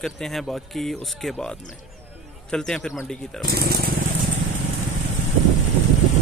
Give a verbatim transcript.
करते हैं, बाकी उसके बाद में चलते हैं फिर मंडी की तरफ।